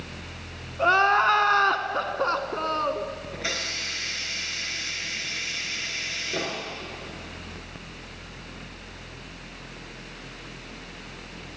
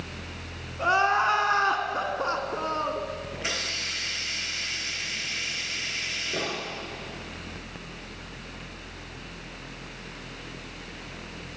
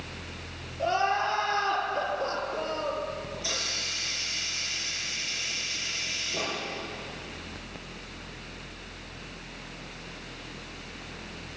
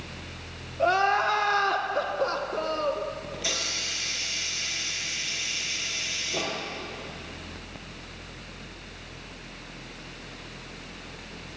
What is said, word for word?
(no speech)